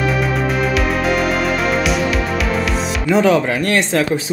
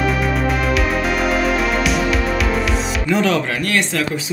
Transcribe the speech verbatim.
No dobra, nie jest to jakoś